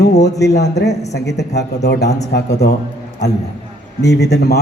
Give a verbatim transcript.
ನೀವು ಓದಲಿಲ್ಲ ಅಂದರೆ ಸಂಗೀತಕ್ಕೆ ಹಾಕೋದೋ ಡ್ಯಾನ್ಸ್ಗೆ ಹಾಕೋದೋ ಅಲ್ಲ, ನೀವು ಇದನ್ನು